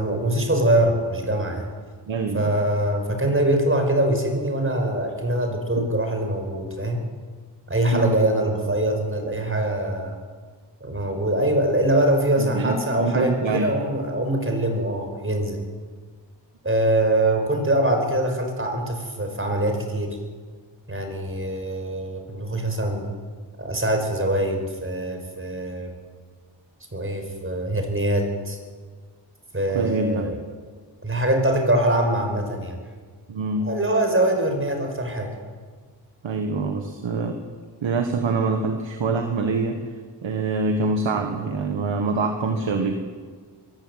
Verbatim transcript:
مستشفى صغيره مش جامعه يعني. ف... ايوه. فكان ده بيطلع كده ويسيبني، وانا كان انا دكتور الجراحه اللي موجود، فاهم؟ اي حاله اه. جايه انا اللي بخيط، انا اللي اي حاجه موجود، ايوه، الا بقى لو في مثلا يعني حادثه او حاجه مهمة كبيره عليك. اقوم اقوم مكلمه اه ينزل. آه كنت بقى بعد كده دخلت اتعلمت في, في عمليات كتير يعني. آه كنت بخش مثلا اساعد في زوايد، في في اسمه ايه، في هرنيات، كويس جدا. في الحاجات بتاعت الجراحه العامه عامه يعني، اللي امم. هو زوايد وهرنيات اكتر حاجه. ايوه بس آه، للاسف انا ما دخلتش ولا عمليه آه، كمساعد يعني، ما ما تعقمتش قبل كده.